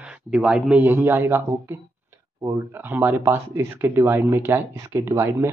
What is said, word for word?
Divide में यही आएगा। ओके, और हमारे पास इसके डिवाइड में क्या है, इसके डिवाइड में